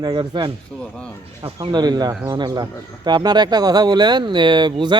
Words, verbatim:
করছেন আলহামদুলিল্লাহ সুবহানাল্লাহ। তো আপনারা একটা কথা বলেন বুঝাই